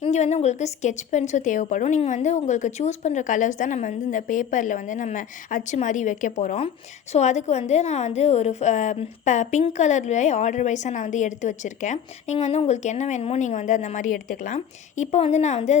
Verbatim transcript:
இங்கே வந்து உங்களுக்கு ஸ்கெட்ச் பென்ஸும் தேவைப்படும். நீங்கள் வந்து உங்களுக்கு சூஸ் பண்ணுற கலர்ஸ் தான் நம்ம வந்து இந்த பேப்பரில் வந்து நம்ம அச்சு மாதிரி வைக்க போகிறோம். ஸோ அதுக்கு வந்து நான் வந்து ஒரு ப பிங்க் கலர்லேயே ஆர்டர் வைஸாக நான் வந்து எடுத்து வச்சுருக்கேன். நீங்கள் வந்து உங்களுக்கு என்ன வேணுமோ நீங்கள் வந்து அந்த மாதிரி எடுத்துக்கலாம். இப்போ வந்து நான் வந்து